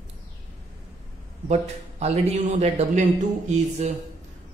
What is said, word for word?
But already you know that W M two is uh,